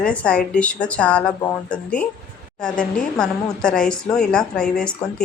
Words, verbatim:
అదే సైడ్ డిష్గా చాలా బాగుంటుంది కదండి. మనము ఉత్త రైస్లో ఇలా ఫ్రై వేసుకొని